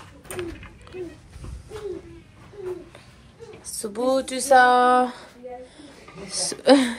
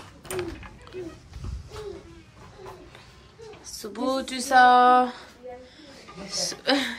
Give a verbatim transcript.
수보 주사.